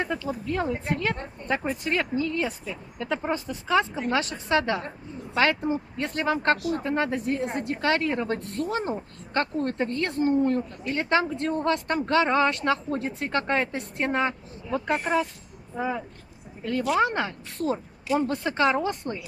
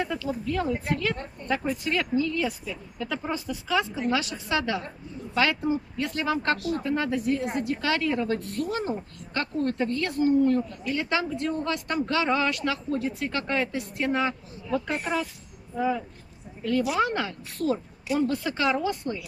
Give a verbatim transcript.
Этот вот белый цвет, такой цвет невесты, это просто сказка в наших садах. Поэтому, если вам какую-то надо задекорировать зону, какую-то въездную, или там, где у вас там гараж находится и какая-то стена, вот как раз э, Ливана, сорт, он высокорослый,